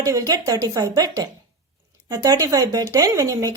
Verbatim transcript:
you will get thirty-five by ten. Now thirty-five by ten, when you make